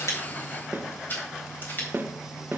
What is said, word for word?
(no speech)